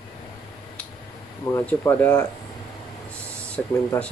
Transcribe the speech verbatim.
mengacu pada segmentasi